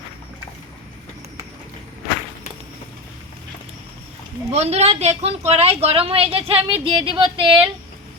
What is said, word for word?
বন্ধুরা দেখুন কড়াই গরম হয়ে গেছে, আমি দিয়ে দিব তেল।